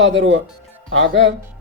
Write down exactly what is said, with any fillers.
ಆದರು. ಆಗ